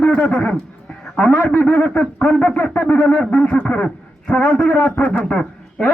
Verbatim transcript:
দেখেন আমার ভিডিও করতে কমপক্ষে একটা ভিডিও দিন শুট করে সকাল থেকে রাত পর্যন্ত